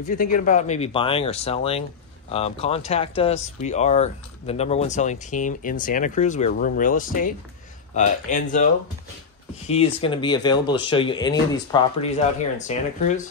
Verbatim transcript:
If you're thinking about maybe buying or selling, um, contact us. We are the number one selling team in Santa Cruz. We're Room Real Estate. Uh, Enzo, he is going to be available to show you any of these properties out here in Santa Cruz.